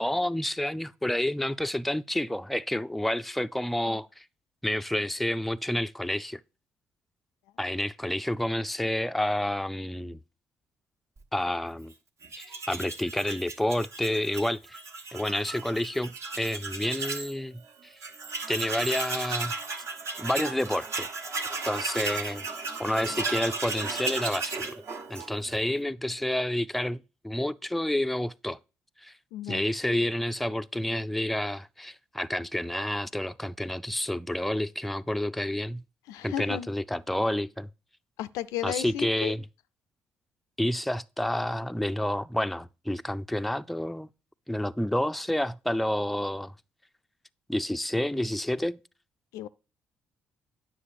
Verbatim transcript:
once años por ahí, no empecé tan chico. Es que igual fue como me influencié mucho en el colegio. Ahí en el colegio comencé a, mm, a, a practicar el deporte. Igual, bueno, ese colegio es bien, tiene varias, varios deportes. Entonces, uno de si que el potencial era básquetbol. Entonces ahí me empecé a dedicar mucho y me gustó. Y Ya. ahí se dieron esas oportunidades de ir a, a campeonatos, los campeonatos subroles que me acuerdo que habían, campeonatos de Católica. ¿Hasta qué edad Así hiciste? que hice hasta de los, bueno, el campeonato de los doce hasta los dieciséis diecisiete. Igual.